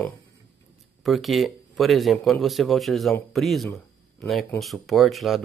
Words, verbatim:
Porque, por exemplo, quando você vai utilizar um prisma, né, com suporte lá do